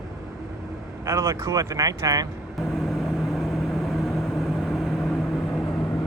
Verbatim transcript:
That'll look cool at the nighttime.